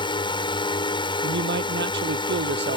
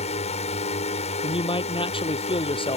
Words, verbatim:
and you might naturally feel yourself